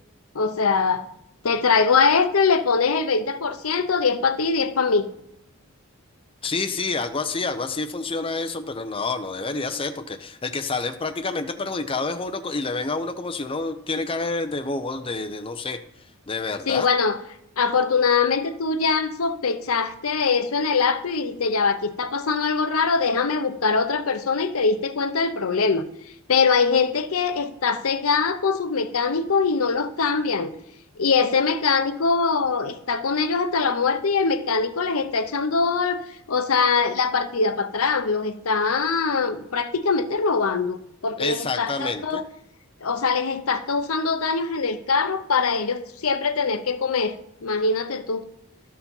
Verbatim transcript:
O sea, te traigo a este, le pones el veinte por ciento, diez para ti, diez para mí. Sí, sí, algo así, algo así funciona eso, pero no, no debería ser, porque el que sale prácticamente perjudicado es uno co- y le ven a uno como si uno tiene cara de, de bobo, de, de no sé, de Sí, verdad. bueno, afortunadamente tú ya sospechaste de eso en el acto y dijiste, ya va, aquí está pasando algo raro, déjame buscar a otra persona y te diste cuenta del problema. Pero hay gente que está cegada con sus mecánicos y no los cambian. Y ese mecánico está con ellos hasta la muerte y el mecánico les está echando, o sea, la partida para atrás, los está prácticamente robando, porque les estás dando, Exactamente. o sea, les estás causando daños en el carro para ellos siempre tener que comer. Imagínate tú.